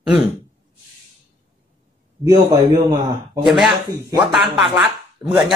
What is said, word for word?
อืมเบี้ยวไปเบี้ยวมาจะไหมฮะหัวตาลปากรัดเหมือน